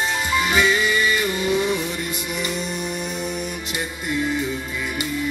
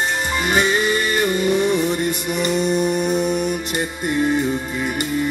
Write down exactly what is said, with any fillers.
Meu horizonte é teu querido.